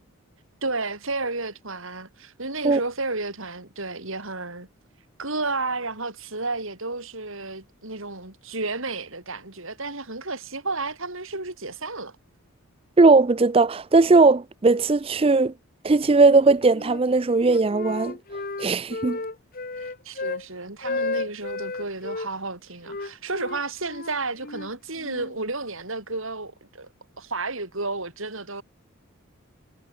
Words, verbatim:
对，飞儿乐团，就那个时候飞儿乐团，对，也很歌啊，然后词啊也都是那种绝美的感觉，但是很可惜，后来他们是不是解散了？这个我不知道，但是我每次去 K T V 都会点他们那首《月牙湾》。是是，他们那个时候的歌也都好好听啊。说实话，现在就可能近五六年的歌，华语歌我真的都